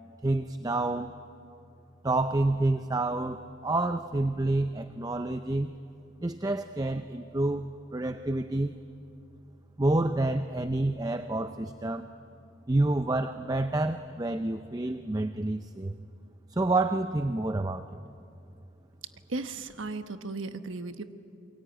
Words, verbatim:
things down, talking things out, or simply acknowledging stress can improve productivity more than any app or system. You work better when you feel mentally safe. So, what do you think more about it? Yes, I totally agree with you.